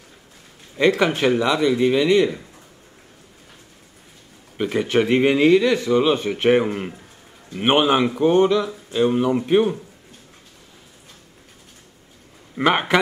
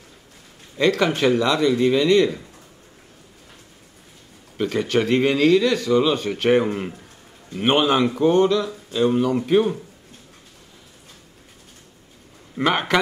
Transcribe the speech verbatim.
e cancellare il divenire, perché c'è divenire solo se c'è un non ancora e un non più. Ma